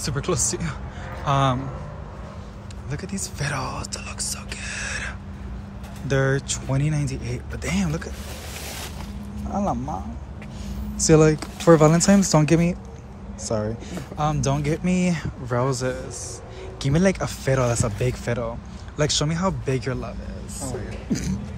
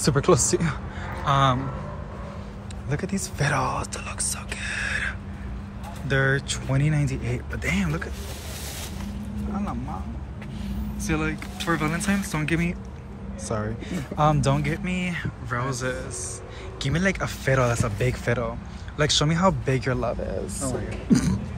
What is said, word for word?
super close to you. Um, look at these Veros. They look so good. They're twenty ninety-eight, but damn, look at. See, like for Valentine's, don't give me. Sorry, um, don't get me roses. Give me like a Fero that's a big Fero. Like, show me how big your love is. Oh my God.